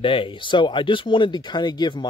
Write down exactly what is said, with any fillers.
day. So I just wanted to kind of give my